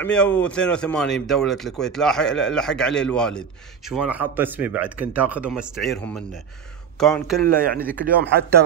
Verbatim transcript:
مئة واثنين وثمانين بدولة الكويت، لاحق لحق عليه الوالد. شوف انا حاط اسمي بعد، كنت اخذهم استعيرهم منه، كان كله يعني ذيك اليوم حتى